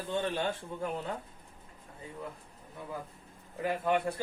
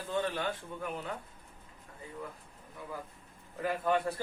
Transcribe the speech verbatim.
ধরেলা শুভকামনা। খাওয়া শেষ।